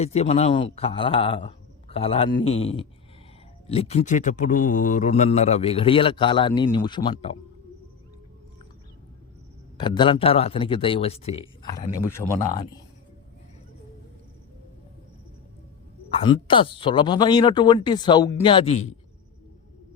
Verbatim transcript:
అయితే మనం కాలా కాలాన్ని లెక్కించేటప్పుడు రెండున్నర వెగడియల కాలాన్ని నిమిషం అంటాం. పెద్దలంటారు అతనికి దయ వస్తే అర నిమిషమునా అని. అంత సులభమైనటువంటి సంజ్ఞ అది.